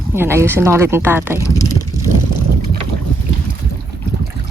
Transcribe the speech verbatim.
Yan, ayusin na ulit ng tatay.